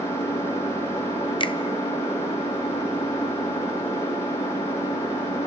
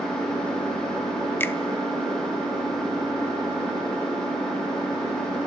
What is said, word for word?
(no speech)